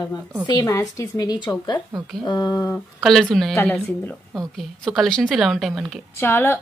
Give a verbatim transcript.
Same యాస్టీస్ mini choker. Colours ఉన్నాయి colours ఇందులో. Okay, so collections ఇలా ఉంటాయి మనకి చాలా